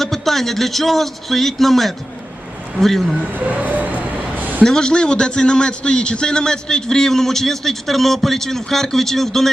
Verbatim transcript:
Питання, для чого стоїть намет в Рівному? Неважливо, де цей намет стоїть. Чи цей намет стоїть в Рівному, чи він стоїть в Тернополі, чи він в Харкові, чи він в Донецьку.